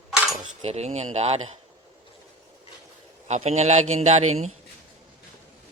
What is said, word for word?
Power steeringnya nggak ada. Apanya lagi nggak ada ini?